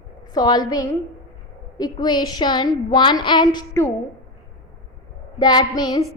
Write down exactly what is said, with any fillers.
solving equation one and two, that means